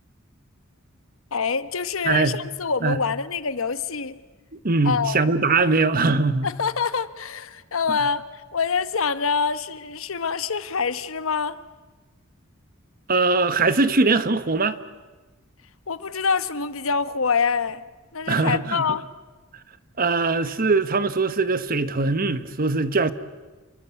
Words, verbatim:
哎，就是上哎，次我们玩的那个游戏，呃，嗯，想到答案没有？那么我就想着是是吗？是海狮吗？呃，海狮去年很火吗？我不知道什么比较火耶，那是海豹。呃，是他们说是个水豚，说是叫